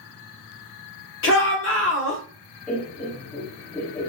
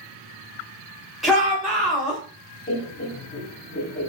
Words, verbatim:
Come on!